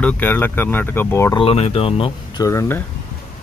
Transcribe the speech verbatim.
కేరళ కర్ణాటక బోర్డర్లోనైతే ఉన్నాం చూడండి.